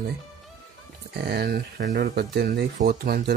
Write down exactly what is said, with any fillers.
and రెండు వేల పద్దెనిమిది ఫోర్త్ మంత్లో